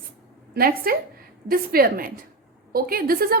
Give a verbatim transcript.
Next is disfigurement. Okay, this is a